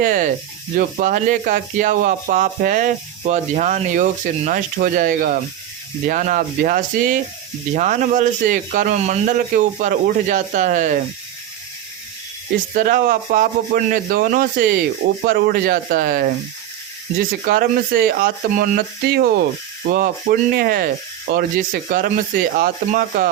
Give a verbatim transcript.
है। जो पहले का किया हुआ पाप है वह ध्यान योग से नष्ट हो जाएगा। ध्यानाभ्यासी ध्यान बल से कर्म मंडल के ऊपर उठ जाता है। इस तरह वह पाप पुण्य दोनों से ऊपर उठ जाता है। जिस कर्म से आत्मोन्नति हो वह पुण्य है और जिस कर्म से आत्मा का